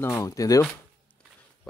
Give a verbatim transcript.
Não, entendeu?